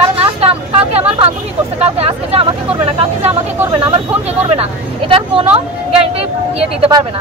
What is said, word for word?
কারণ আজকে কালকে আমার বান্ধবী করছে, কালকে আজকে যে আমাকে করবে না, কালকে যে আমাকে করবে না, আমার বোনকে করবে না, এটার কোনো গ্যারান্টি ইয়ে দিতে পারবে না।